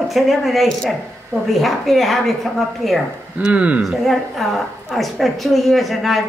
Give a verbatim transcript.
to them and they said, we'll be happy to have you come up here. Mm. So then uh, I spent two years and nine